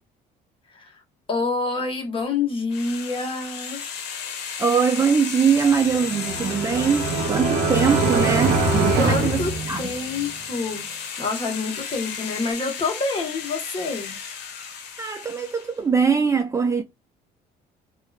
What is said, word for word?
Oi, bom dia. Oi, bom dia, Maria Luísa, tudo bem? Quanto tempo, né? Como é que você Quanto tá? tempo? Nossa, faz muito tempo, né? Mas eu tô bem, e você? Ah, também tá tudo bem, a correria